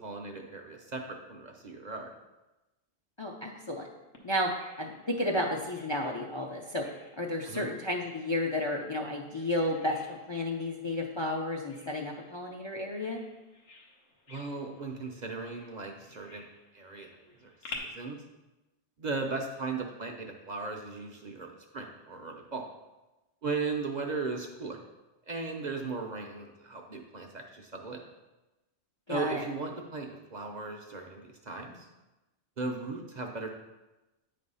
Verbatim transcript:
pollinated area separate from the rest of your yard. Oh, excellent. Now, I'm thinking about the seasonality of all this. So, are there Mhm. certain times of the year that are, you know, ideal, best for planting these native flowers and setting up a pollinator area? Well, when considering like certain areas or seasons, the best time to plant native flowers is usually early spring or early fall, when the weather is cooler and there's more rain to help new plants actually settle in. So, Got if it. you want to plant flowers during these times, the roots have better